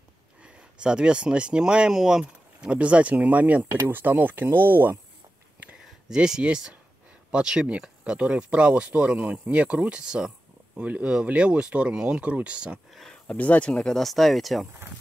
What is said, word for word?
Соответственно, снимаем его. Обязательный момент при установке нового. Здесь есть подшипник, который в правую сторону не крутится, в левую сторону он крутится. Обязательно, когда ставите